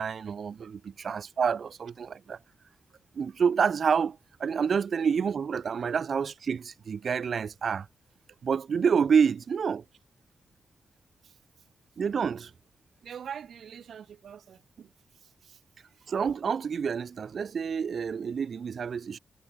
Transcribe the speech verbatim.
or maybe be transferred or something like that. So that's how I think I'm just telling you, even for people that are married, that's how strict the guidelines are. But do they obey it? No, they don't. They will hide the relationship outside. So I want, I want to give you an instance. Let's say um, a lady who is having issue.